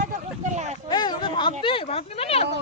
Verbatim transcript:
ভাবতে ভাবতে